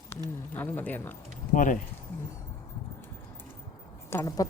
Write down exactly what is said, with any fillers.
അത് മതി എന്നാ പോരെ. തണുപ്പത്ത്